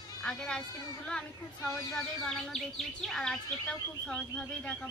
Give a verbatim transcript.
আগের আইসক্রিমগুলো আমি খুব সহজভাবেই বানানো দেখিয়েছি, আর আজকেরটাও খুব সহজভাবেই দেখাবো।